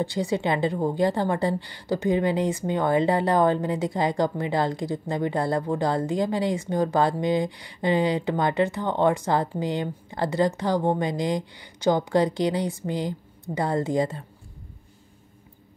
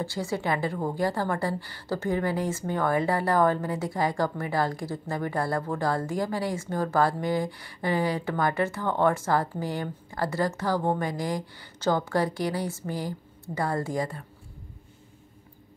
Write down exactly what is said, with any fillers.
अच्छे से टेंडर हो गया था मटन। तो फिर मैंने इसमें ऑयल डाला, ऑयल मैंने दिखाया कप में डाल के जितना भी डाला वो डाल दिया मैंने इसमें। और बाद में टमाटर था और साथ में अदरक था, वो मैंने चॉप करके ना इसमें डाल दिया था।